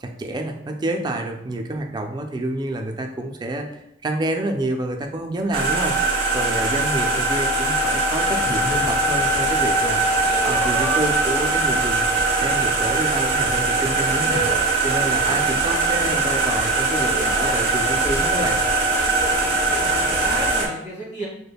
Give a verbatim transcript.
chặt chẽ nè, nó chế tài được nhiều cái hoạt động á, thì đương nhiên là người ta cũng sẽ răn đe rất là nhiều và người ta cũng hông dám làm, đúng hông? Rồi, à, doanh nghiệp này kia cũng phải có trách nhiệm minh bạch hơn trong cái việc là, ờ, quyền riêng tư của cái người dùng đang được đổ đi đâu, hoặc đang được kinh doanh như thế nào. Cho nên là ai cũng có cái vai trò trong cái việc là bảo vệ quyền riêng tư hết á bạn. Cái doanh nghiệp